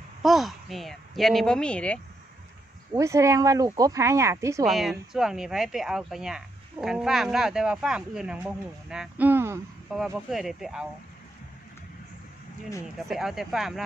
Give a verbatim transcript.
บ่แม่เดี๋ยวนี้บ่มีเด้อุ้ยแสดงว่าลูกกบหายากที่ส่วนนี้ช่วงนี้ไผไปเอาก็ยากกันฟาร์มเราแต่ว่าฟาร์มอื่นหังบ่ฮู้นะอืมเพราะว่าบ่เคยได้ไปเอาอยู่นี่ก็ไปเอาแต่ฟาร์มเรา